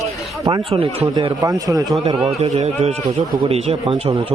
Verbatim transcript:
પાંચસો ને છોતેર પાંચસો ને છોતેર ભાવ થયો છે, જોઈ શકો છો ટુકડી છે પાંચસો ને